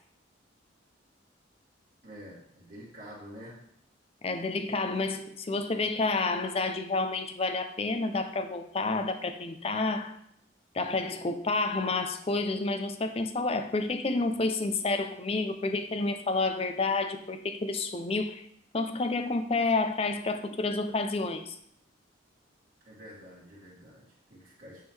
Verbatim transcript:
É, é delicado, né? É delicado, mas se você vê que a amizade realmente vale a pena, dá pra voltar, dá pra tentar, dá pra desculpar, arrumar as coisas, mas você vai pensar, ué, por que que ele não foi sincero comigo? Por que que ele me falou a verdade? Por que que ele sumiu? Então ficaria com o pé atrás para futuras ocasiões. É verdade, é verdade. Tem que ficar